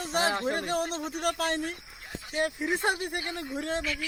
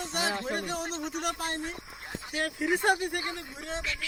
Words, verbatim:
ঘুরে যে অনুভূতিটা পাইনি সে ফ্রি সার্ভিসে কিন্তু ঘুরে দেখি